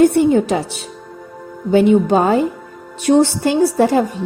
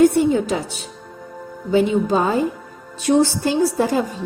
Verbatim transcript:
Everything you touch. When you buy, choose things that have